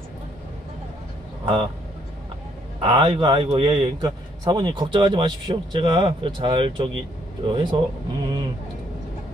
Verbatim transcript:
아, 아이고 아이고 예, 예. 그러니까 사모님 걱정하지 마십시오. 제가 잘 저기 해서 음